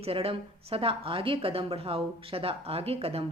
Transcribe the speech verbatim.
चरणम, सदा आगे कदम बढ़ाओ, सदा आगे कदम